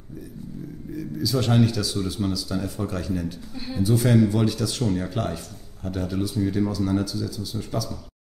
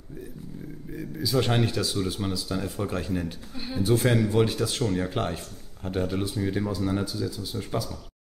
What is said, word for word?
ist wahrscheinlich das so, dass man das dann erfolgreich nennt. Mhm. Insofern wollte ich das schon, ja klar, ich hatte, hatte Lust, mich mit dem auseinanderzusetzen, was mir Spaß macht.